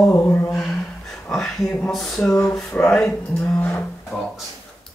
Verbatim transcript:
all wrong. I hate myself right now. Fox.